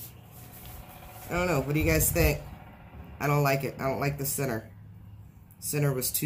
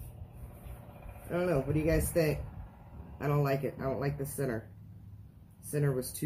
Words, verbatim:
I don't know. What do you guys think? I don't like it. I don't like the center. Center was too